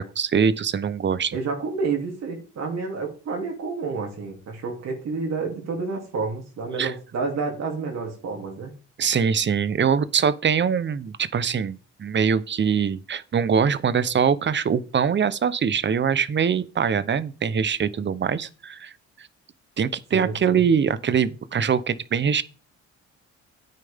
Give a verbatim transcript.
preconceito, você não gosta? Eu já comi, viu? Sei. Pra mim, é- pra mim é comum, assim, cachorro quente de, de todas as formas, da menor- das, das, das melhores formas, né? Sim, sim. Eu só tenho um, tipo assim, meio que não gosto quando é só o cachorro, o pão e a salsicha. Aí eu acho meio paia, né? Não tem recheio e tudo mais. Tem que ter Sim, sim. aquele, aquele cachorro quente bem recheado.